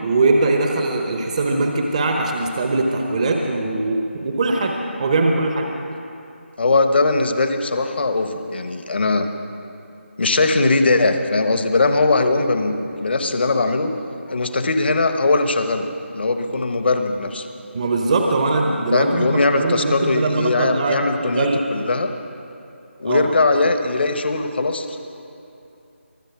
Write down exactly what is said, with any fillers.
ويبدا يدخل الحساب البنكي بتاعك عشان يستقبل التحويلات و- وكل حاجه، هو بيعمل كل حاجه. هو ده بالنسبه لي بصراحه اوفر، يعني انا مش شايف ان ليه داعي، فاهم قصدي؟ بلام هو هيقوم بم- بنفس اللي انا بعمله، المستفيد هنا هو اللي مشغله، اللي هو بيكون المبرمج نفسه، ما بالظبط، هو انا دلوقتي فاهم؟ يقوم ممكن يعمل ممكن تاسكاته، بدل ما انا ي- افضل قاعد يعمل دنيته شغال. كلها، اه ويرجع ي- يلاقي شغله خلاص